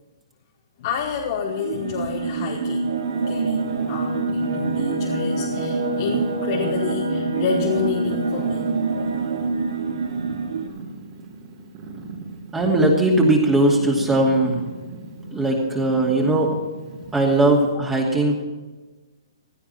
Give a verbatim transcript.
I have always enjoyed hiking. Getting out into nature is incredibly rejuvenating for me. I'm lucky to be close to some, like, uh, you know, I love hiking